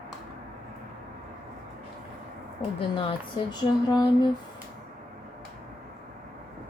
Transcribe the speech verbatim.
одинадцять же грамів.